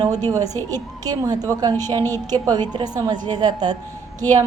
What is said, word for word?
नऊ दिवस हे इतके महत्त्वाकांक्षी आणि इतके पवित्र समजले जातात की या